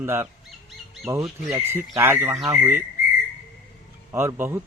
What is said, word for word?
बहुत ही अच्छी कार्य वहाँ हुई और बहुत